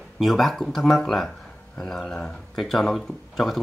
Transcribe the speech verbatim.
Nhiều bác cũng thắc mắc là là là cái cho nó cho cái thông